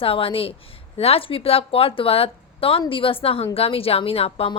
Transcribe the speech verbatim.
વસાવાને રાજપીપળા કોર્ટ દ્વારા ત્રણ દિવસના હંગામી જામીન આપવામાં